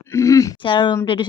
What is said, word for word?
secara umum dari